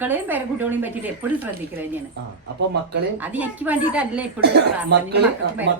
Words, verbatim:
മക്കളെയും പേരക്കുട്ടികളെയും പറ്റിട്ട് എപ്പോഴും ശ്രദ്ധിക്കല് തന്നെയാണ്. അപ്പൊ മക്കളെ അത് എനിക്ക് വേണ്ടിട്ടല്ലേ എപ്പോഴും